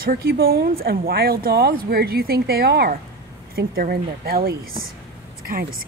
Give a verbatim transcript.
Turkey bones and wild dogs, where do you think they are? I think they're in their bellies. It's kind of scary.